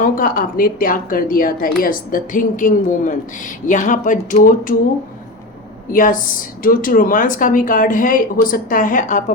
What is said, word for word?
का आपने त्याग कर दिया था। यस, द थिंकिंग वुमन, यहाँ पर door to, yes, door to romance का भी कार्ड है। हो सकता है आप